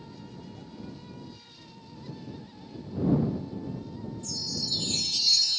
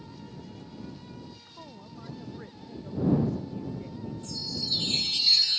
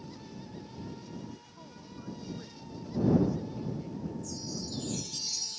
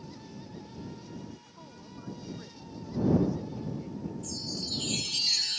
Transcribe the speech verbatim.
Poem I have written in the last few days.